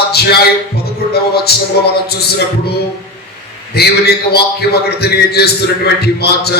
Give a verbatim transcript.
అధ్యాయం పదకొండవ వచనంలో మనం చూసినప్పుడు దేవుని యొక్క వాక్యం అక్కడ తెలియజేస్తున్నటువంటి మాట,